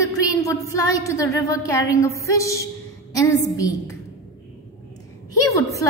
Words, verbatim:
The crane would fly to the river carrying a fish in his beak. He would fly